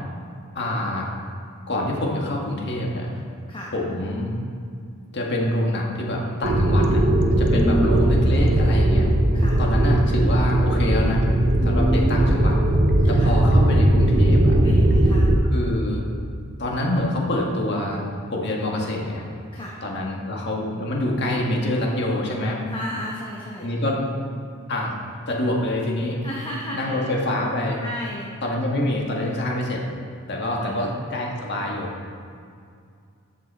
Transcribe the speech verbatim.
อ่า ก่อนที่ผมจะเข้ากรุงเทพเนี่ย ค่ผะ ม จะเป็นโรงหนังที่แบบต่างจังหวัดอะ จะเป็นแบบโรงเล็ก ๆ อะไรอย่างเงี้ย ค่ตอนะ นั้นน่ะถือว่าโอเคแล้วนะ สำหรับเด็กต่างจังหวัด แตอ่พอเข้าา ไปในกรุงเทพอะ เป็นยังไงคะ? คือตอนนั้นเหมือนเขาเปิดตัว ผมเรียน มอ เกษตรไง ค่ะ ตอนนั้น แล้วเขา แล้วมันอยู่ใกล้เมเจอร์รัชโย ใช่ไหม อา ๆ ใช่ ๆ ทีนี้ก็ อะ สะดวกเลยทีนี้ นั่งรถไฟฟ้าไป ใช่ ตอนนั้นยังไม่มี ตอนนั้นยังสร้างไม่เสร็จ แต่ก็ แต่ก็ใกล้ สบายอยู่